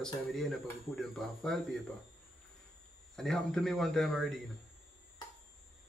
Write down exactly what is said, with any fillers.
That's why we end up and put them on file paper. And it happened to me one time already, you know.